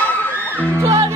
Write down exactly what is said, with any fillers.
Plug